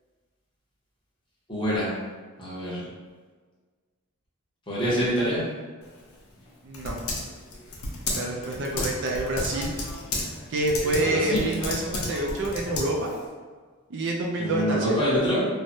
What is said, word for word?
Fuera. A ver. ¿Podría ser Italia? No. La respuesta correcta es Brasil, que fue en mil novecientos cincuenta y ocho en Europa y en dos mil dos en Asia. ¿El otro?